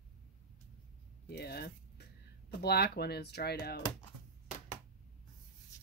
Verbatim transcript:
Yeah, the black one is dried out.